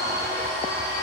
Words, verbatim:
(no speech)